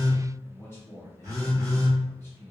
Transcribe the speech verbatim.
Once more.